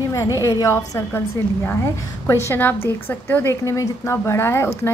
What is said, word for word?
मैंने area of circle से लिया है। क्वेश्चन आप देख सकते हो, देखने में जितना बड़ा है उतना